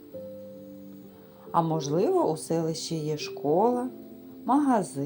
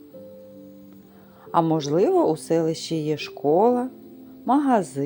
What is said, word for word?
А можливо, у селищі є школа, магазин.